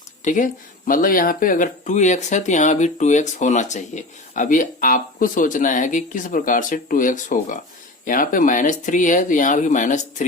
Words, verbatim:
ठीक है, मतलब यहाँ पे अगर टू एक्स है तो यहाँ भी टू एक्स होना चाहिए। अब ये आपको सोचना है कि किस प्रकार से टू एक्स होगा। यहाँ पे माइनस थ्री है तो यहाँ भी माइनस थ्री